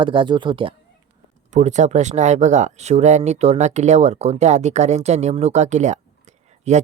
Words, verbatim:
गाजवत होत्या. पुढचा प्रश्न आहे बघा, शिवरायांनी तोरणा किल्ल्यावर कोणत्या अधिकाऱ्यांच्या नेमणुका केल्या?